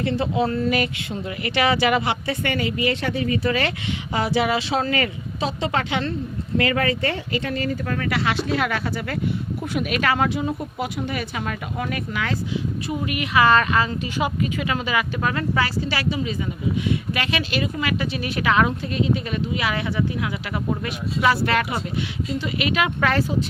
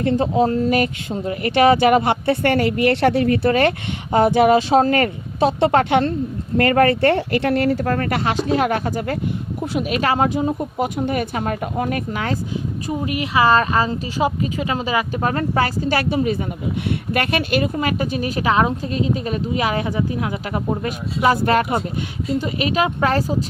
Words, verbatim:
কিন্তু অনেক সুন্দর। এটা যারা ভাবতেছেন এই বিয়ে শাদির ভিতরে যারা স্বর্ণের তত্ত্ব পাঠান মেয়ের বাড়িতে, এটা নিয়ে নিতে পারবেন। এটা হাসলি হার রাখা যাবে, খুব সুন্দর। এটা আমার জন্য খুব পছন্দ হয়েছে, আমার এটা অনেক নাইস। চুড়ি, হার, আংটি সব কিছু এটার মধ্যে রাখতে পারবেন। প্রাইস কিন্তু একদম রিজনেবল। দেখেন এরকম একটা জিনিস এটা আড়ং থেকে কিনতে গেলে দুই আড়াই হাজার তিন হাজার টাকা পড়বে, প্লাস ভ্যাট হবে, কিন্তু এইটার প্রাইস হচ্ছে